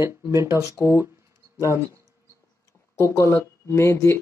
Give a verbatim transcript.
mentors को um, कोकोलक में दे